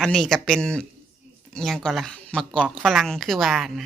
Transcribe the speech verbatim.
อันนี้ก็เป็นยังก็ล่ะมะกอกฝรั่งคือว่านะ